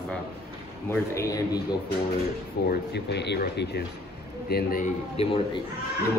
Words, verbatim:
about motors A and B go forward for three point eight rotations. Then they, they motor, they